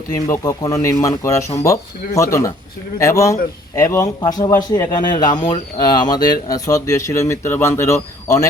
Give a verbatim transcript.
প্রতিবিম্ব কখনো নির্মাণ করা সম্ভব হতো না। এবং এবং পাশাপাশি এখানে রামুর আমাদের শ্রদ্ধেয় শিলমিত্র বান্তেরও অনেক